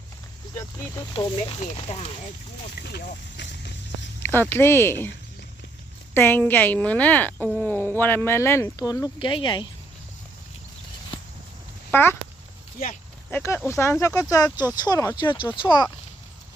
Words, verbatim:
Gli tutto meghetta è moltoเออลี่แตงใหญ่เหมือนน่ะโอ้วอลเลนเล่นตัวลูกใหญ่ใหญ่ปะใหญ่แล้วก็อุตส่าห์ก็จะ做错了就做错